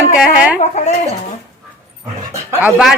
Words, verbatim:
का है और